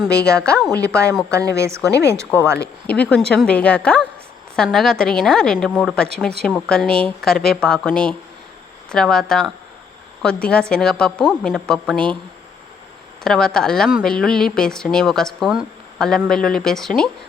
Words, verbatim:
వేగాక ఉల్లిపాయ ముక్కల్ని వేసుకొని వేయించుకోవాలి. ఇవి కొంచెం వేగాక సన్నగా తరిగిన రెండు మూడు పచ్చిమిర్చి ముక్కల్ని, కరివేపాకుని, తర్వాత కొద్దిగా శనగపప్పు, మినపప్పుని, తర్వాత అల్లం వెల్లుల్లి పేస్ట్ని ఒక స్పూన్ అల్లం వెల్లుల్లి పేస్ట్ని